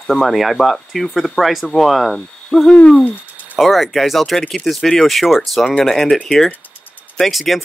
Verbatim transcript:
the money. I bought two for the price of one. Woohoo! Alright guys, I'll try to keep this video short, so I'm going to end it here. Thanks again for